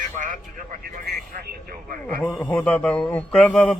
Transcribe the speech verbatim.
हो हो दादा उपकार दादा.